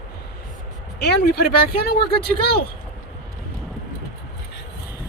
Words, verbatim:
And we put it back in and we're good to go.